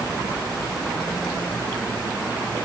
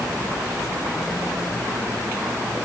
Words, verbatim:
(no speech)